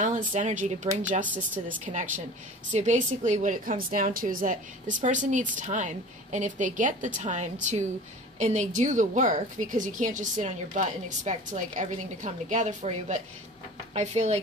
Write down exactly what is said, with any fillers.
balanced energy to bring justice to this connection. So basically what it comes down to is that this person needs time, and if they get the time to, and they do the work, because you can't just sit on your butt and expect like everything to come together for you, but I feel like